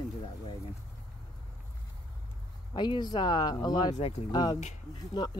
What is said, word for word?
into that wagon. I use uh, a lot of exactly uh, not.